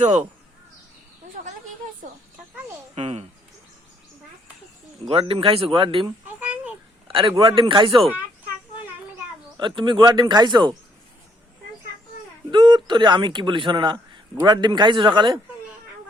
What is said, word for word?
সকালে কি খাইছো? সকালে হুম ভাত খাইছি। গোড়ার ডিম খাইছো? গোড়ার ডিম আরে গোড়ার ডিম খাইছো? থাকবো না, আমি যাব। তুমি গোড়ার ডিম খাইছো? থাকবো না। দূর তোরে আমি কি বলি শোনে না। গোড়ার ডিম খাইছো সকালে?